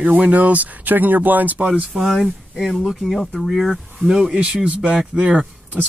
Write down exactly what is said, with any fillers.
your windows, checking your blind spot is fine, and looking out the rear, no issues back there. As